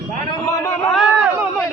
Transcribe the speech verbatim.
Mano, mano, mano.